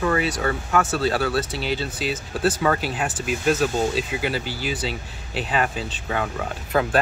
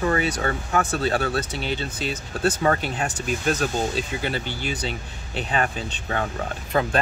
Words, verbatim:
or possibly other listing agencies, but this marking has to be visible if you're going to be using a half inch ground rod. From that